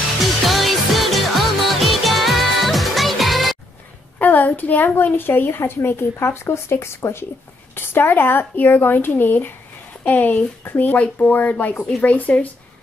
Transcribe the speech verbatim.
Hello, today I'm going to show you how to make a popsicle stick squishy. To start out, you're going to need a clean whiteboard, like erasers,